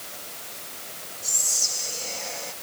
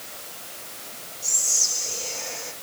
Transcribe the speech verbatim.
sphere.